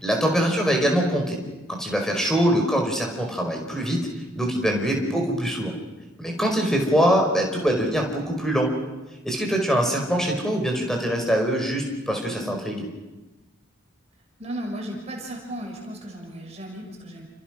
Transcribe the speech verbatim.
La température va également compter. Quand il va faire chaud, le corps du serpent travaille plus vite, donc il va muer beaucoup plus souvent. Mais quand il fait froid, bah, tout va devenir beaucoup plus lent. Est-ce que toi tu as un serpent chez toi ou bien tu t'intéresses à eux juste parce que ça t'intrigue? Non, non, moi j'ai pas de serpent et je pense que j'en aurai jamais parce que j'aime